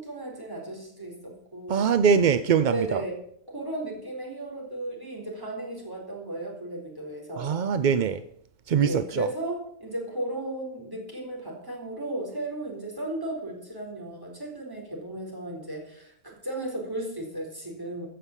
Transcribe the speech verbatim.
통하진 아저씨도 있었고. 아, 네네. 기억납니다. 네네. 고런 느낌의 히어로들이 인제 반응이 좋았던 거예요, 블랙 위도우에서. 아, 네네. 네. 재밌었죠. 그래서 인제 고런 느낌을 바탕으로 새로 인제 썬더볼츠라는 영화가 최근에 개봉해서 인제 극장에서 볼 수 있어요, 지금.